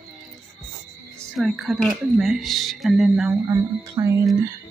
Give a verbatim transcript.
So I cut out a mesh and then now I'm applying